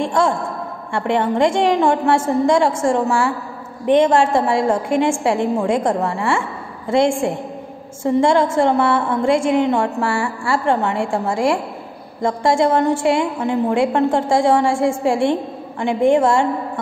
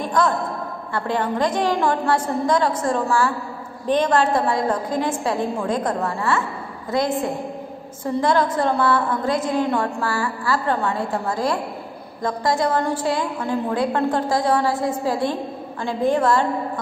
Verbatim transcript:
અર્થ આપણે અંગ્રેજી નોટમાં સુંદર અક્ષરોમાં બે વાર તમારે લખીને સ્પેલિંગ મોઢે કરવાના રહેશે. સુંદર અક્ષરોમાં અંગ્રેજીની નોટમાં આ પ્રમાણે તમારે લખતા જવાનું છે અને મોઢે પણ કરતા જવાના છે સ્પેલિંગ, અને બે વાર